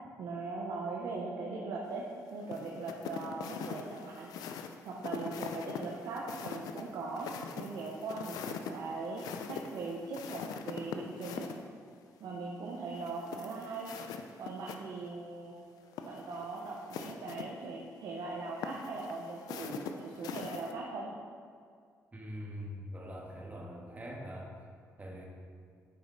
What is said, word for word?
nó nói về những cái định luật đấy, như kiểu định luật uh, hoặc là một số cái định luật khác thì cũng có. Mình hiểu qua cái sách về triết học về định trường và mình cũng thấy nó khá là hay. Còn bạn thì bạn có đọc cái thể, thể loại nào khác hay là có một số thể loại nào khác không? Uhm, gọi là thể loại nào khác hả? Thì